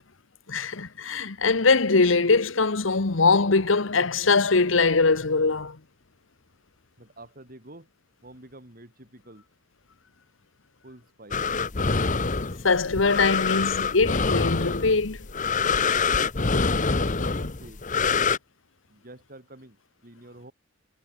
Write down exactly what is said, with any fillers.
And when relatives comes home, mom become extra sweet like rasgulla. But after they go, mom become mirchi pickles, full spice. Festival time means it will repeat. Okay, guests are coming. Clean your home.